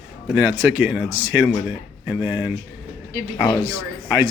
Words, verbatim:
But then I took it and I just hit him with it, and then it became I was yours. I